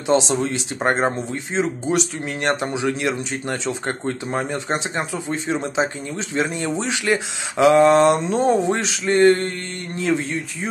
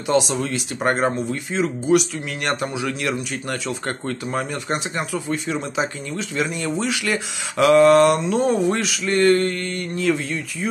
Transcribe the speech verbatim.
Пытался вывести программу в эфир, гость у меня там уже нервничать начал в какой-то момент. В конце концов, в эфир мы так и не вышли, вернее, вышли, но вышли не в YouTube.